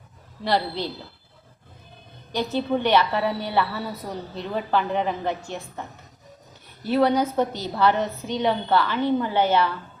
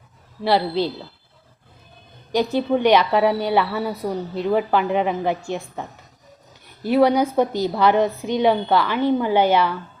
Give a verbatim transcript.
नरवेल. याची फुले आकाराने लहान असून हिरवट पांढऱ्या रंगाची असतात. ही वनस्पती भारत, श्रीलंका आणि मलया